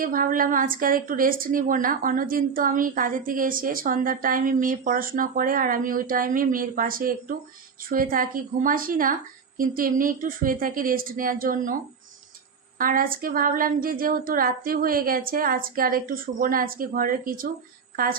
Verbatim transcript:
ভাবলাম আজকে আর একটু রেস্ট নিব না। অন্যদিন তো আমি কাজের থেকে এসে সন্ধ্যার টাইমে মেয়ে পড়াশোনা করে আর আমি ওই টাইমে মেয়ের পাশে একটু শুয়ে থাকি, ঘুমাসি না কিন্তু এমনি একটু শুয়ে থাকি রেস্ট নেওয়ার জন্য। আর আজকে ভাবলাম যে যেহেতু রাত্রি হয়ে গেছে আজকে আর একটু শুবো না, আজকে ঘরের কিছু কাজ